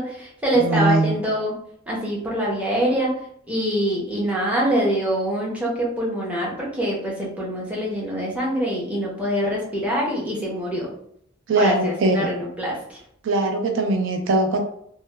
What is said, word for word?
se le estaba yendo así por la vía aérea y, y nada, le dio un choque pulmonar porque pues el pulmón se le llenó de sangre y, y no podía respirar y, y se murió por Claro hacerse una que, rinoplastia. claro que también he estado con